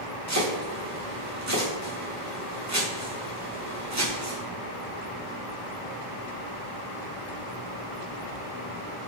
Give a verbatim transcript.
(no speech)